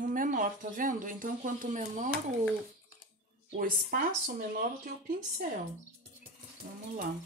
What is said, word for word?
menor, tá vendo? Então, quanto menor o, o espaço, menor o teu pincel. Vamos lá.